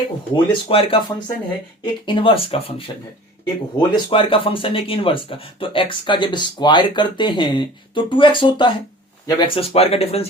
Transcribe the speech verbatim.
एक whole square का function है, एक इनवर्स का फंक्शन है। एक होल स्क्वायर का फंक्शन है कि इनवर्स का, तो एक्स का जब स्क्वायर करते हैं तो टू एक्स होता है। जब एक्स स्क्वायर का डिफरेंस